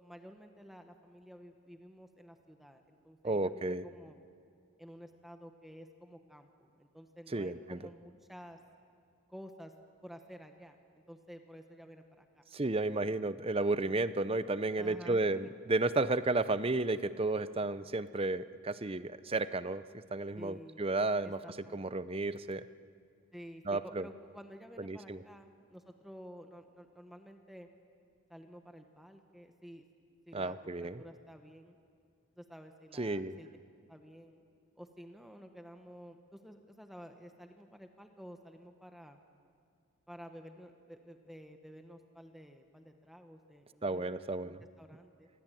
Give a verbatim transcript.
Mayormente la la familia vi vivimos en la ciudad, entonces ella vive Okey. como en un estado que es como campo, entonces no Sí, hay como entiendo. muchas cosas por hacer allá, entonces por eso ella viene para acá. Sí, ya me imagino, el aburrimiento, ¿no? Y también el hecho Ajá, de sí, de no estar cerca de la familia y que todos están siempre casi cerca, ¿no? Si están en la misma sí, ciudad, es más fácil como exactamente. reunirse. Sí, sí, Ah, cu pero pero cuando ella viene para buenísimo. acá, nosotros no no normalmente salimos para el parque, si si la Ah, qué temperatura bien. está bien, tú sabes, si la si el tiempo Sí. está bien, o si no, nos quedamos, entonces, o sea, eh, salimos para el parque o salimos para para bebernos be be be bebernos par de par de tragos en en Está un bueno, está bueno. restaurante.